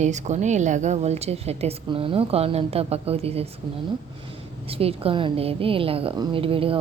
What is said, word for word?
తీసుకొని ఇలాగా ఒలిచి పెట్టేసుకున్నాను. కార్న్ అంతా పక్కకు తీసేసుకున్నాను. స్వీట్ కార్న్ అండి ఇది. ఇలాగా విడివిడిగా